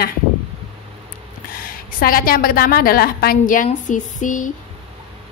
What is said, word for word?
Nah, syarat yang pertama adalah panjang sisi